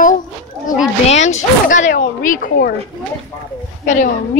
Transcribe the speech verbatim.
It'll be banned. I got it on record. Got it on record.